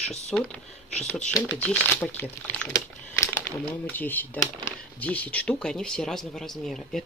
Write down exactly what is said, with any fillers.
шестьсот, шестьсот с чем-то, десять пакетов, девчонки. По-моему, десять, да. десять штук, они все разного размера. Это